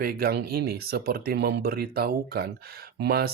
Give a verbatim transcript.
pegang ini seperti memberitahukan masa